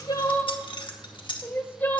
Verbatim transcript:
still? Are you still